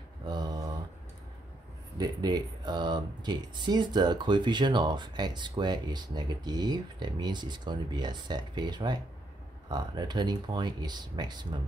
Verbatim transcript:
uh, they, they um, okay, since the coefficient of x squared is negative, that means it's going to be a set phase, right? Uh, the turning point is maximum.